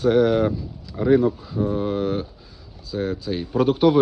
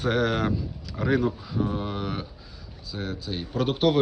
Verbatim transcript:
Це ринок, це цей продуктовий